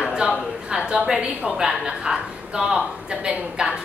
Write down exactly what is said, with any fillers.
Job ค่ะ Job Ready Program นะคะก็จะเป็นการ